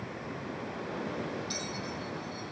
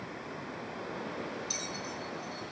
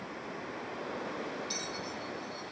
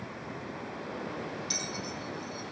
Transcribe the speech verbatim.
(no speech)